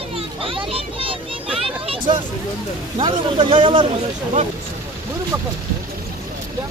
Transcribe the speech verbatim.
Nerede burada yayalar var? Bak, buyurun bakalım.